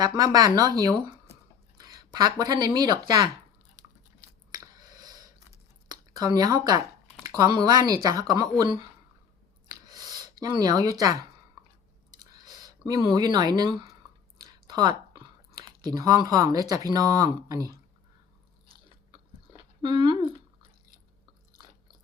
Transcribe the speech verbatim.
กลับมาบ้านเนาะหิวพักว่าท่านได้มีดอกจ้าข้าวเหนียวเฮากัดของมือว่านี่จ้ะเขาก็มาอุ่นยังเหนียวอยู่จ้ะมีหมูอยู่หน่อยนึงทอดกินห้องทองเลยจ้ะพี่น้องอันนี้อืม